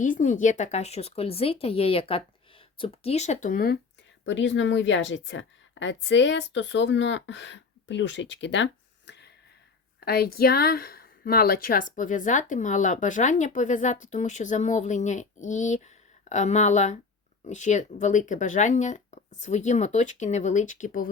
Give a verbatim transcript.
Різні, є така, що скользить, а є яка цупкіша, тому по-різному і в'яжеться. Це стосовно плюшечки. Да? Я мала час пов'язати, мала бажання пов'язати, тому що замовлення, і мала ще велике бажання свої моточки невеличкі пов'язати.